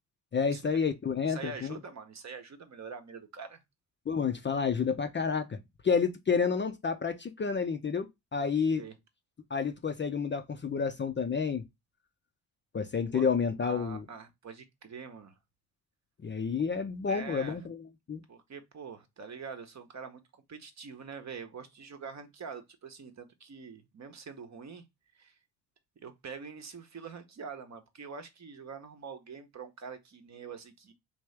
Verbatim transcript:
É isso aí, aí tu Isso aí entra, pô, ajuda, mano. Isso aí ajuda a melhorar a mira do cara. pô, mano, te falar, ajuda pra caraca. Porque ali tu querendo ou não, tu tá praticando ali, entendeu? Aí Sim. ali tu consegue mudar a configuração também, consegue, entendeu? Pô, Aumentar ah, o. ah, pode crer, mano. E aí é bom, pô, é É, bom treinar aqui. porque, pô, tá ligado? Eu sou um cara muito competitivo, né, velho? Eu gosto de jogar ranqueado, tipo assim, tanto que, mesmo sendo ruim, eu pego e inicio fila ranqueada, mano. Porque eu acho que jogar normal game pra um cara que nem eu, assim, que